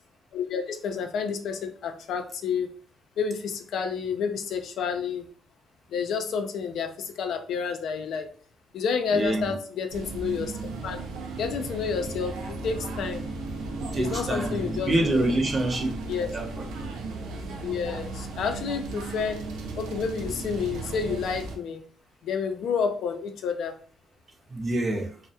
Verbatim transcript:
You get this person, I find this person attractive, maybe physically, maybe sexually. There's just something in their physical appearance that you like. It's when you guys just Yeah, start getting to know yourself. And getting to know yourself takes time. it It's takes not something you time. just Build a do. relationship with Yes. that person. Yes, I actually prefer, okay, maybe you see me, you say you like me, then we grow up on each other. Yeah.